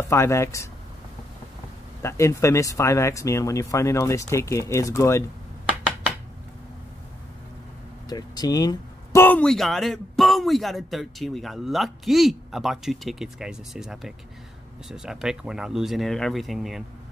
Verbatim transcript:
five X. That infamous five X, man. When you find it on this ticket, it's good. thirteen. Boom, we got it. Boom, we got it. thirteen. We got lucky. I bought two tickets, guys. This is epic. This is epic. We're not losing it, everything, man.